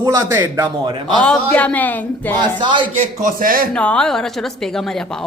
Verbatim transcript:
La te d'amore, ma ovviamente sai, ma sai che cos'è? No, e ora ce lo spiega Maria Paola.